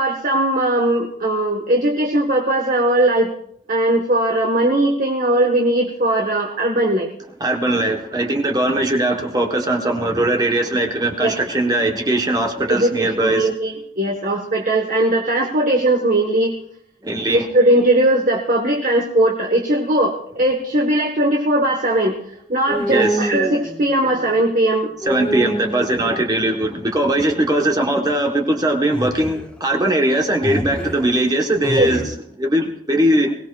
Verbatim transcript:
for some um, uh, education purpose all I, and for uh, money thing all we need for uh, urban life. Urban life. I think the government should have to focus on some rural areas like uh, Yes, construction, the education, hospitals education nearby, mainly, yes, hospitals and the transportations mainly. They mainly. should introduce the public transport. It should go. It should be like twenty-four bar seven, not just Yes. until six p m or seven p m. seven p m. That was not really good because why just because some of the peoples have been working urban areas and getting back to the villages. There Yes. is will be very